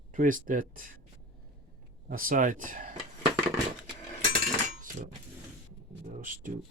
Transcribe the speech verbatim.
twist that aside so those two